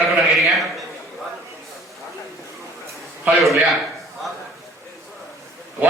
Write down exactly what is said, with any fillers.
நினைக்கிறீங்க? ஹாலிவுட் இல்லையா?